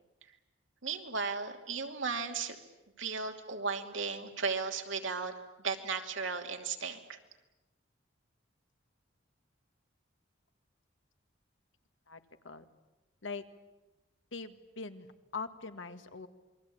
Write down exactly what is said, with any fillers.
Meanwhile, humans build winding trails without that natural instinct. Logical. Like they've been optimized